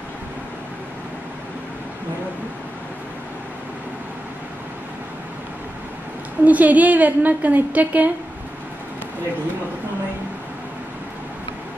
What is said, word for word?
ഇനി ശരിയായി വരണൊക്കെ നെറ്റൊക്കെ